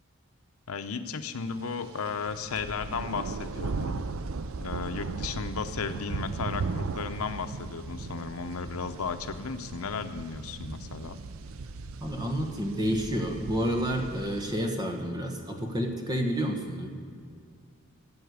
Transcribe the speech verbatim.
E, Yiğit'ciğim şimdi bu e, şeylerden bahsediyordun. E, yurt dışında sevdiğin metal rock gruplarından bahsediyordun sanırım. Onları biraz daha açabilir misin? Neler dinliyorsun mesela? Abi anlatayım değişiyor. Bu aralar e, şeye sardım biraz. Apokaliptika'yı biliyor musun?